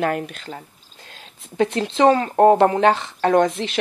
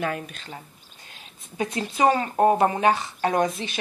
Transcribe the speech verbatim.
בכלל. בצמצום או במונח הלועזי